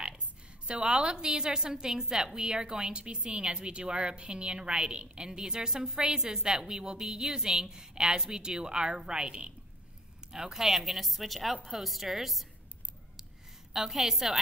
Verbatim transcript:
So all of these are some things that we are going to be seeing as we do our opinion writing. And these are some phrases that we will be using as we do our writing. Okay, I'm going to switch out posters. Okay, so